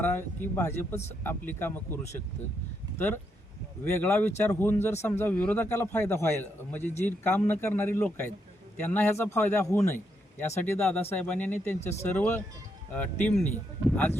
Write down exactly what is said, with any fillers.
की भाजपच आपली कामं करू शकतं, तर वेगळा विचार होऊन जर समजा विरोधकाला फायदा व्हायला म्हणजे जी काम न करणारी लोक आहेत त्यांना ह्याचा फायदा होऊ नये यासाठी दादासाहेबांनी आणि त्यांच्या सर्व टीमनी आज